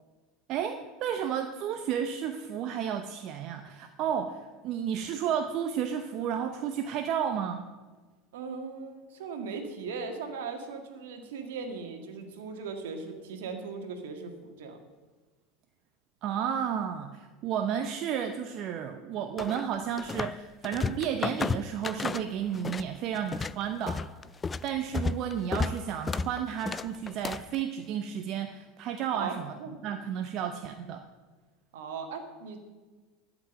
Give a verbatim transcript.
哎，为什么租学士服还要钱呀？哦，你你是说要租学士服，然后出去拍照吗？嗯，上面没提诶，上面还说就是推荐你就是租这个学士，提前租这个学士服这样。啊，我们是就是我我们好像是，反正毕业典礼的时候是会给你免费让你穿的，但是如果你要是想穿它出去，在非指定时间拍照啊什么的，哦那可能是要钱的。哦，哎，你